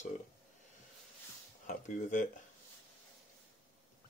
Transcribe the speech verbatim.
So happy with it.